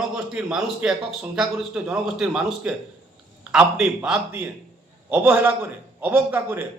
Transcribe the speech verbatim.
জনগোষ্ঠীর মানুষকে, একক সংখ্যাগরিষ্ঠ জনগোষ্ঠীর মানুষকে আপনি বাদ দিয়ে, অবহেলা করে, অবজ্ঞা করে